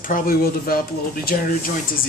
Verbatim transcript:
Probably will develop a little degenerative joint disease.